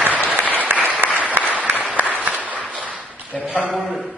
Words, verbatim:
대팔 월